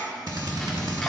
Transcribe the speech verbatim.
(no speech)